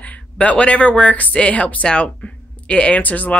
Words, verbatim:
But whatever works, it helps out. It answers a lot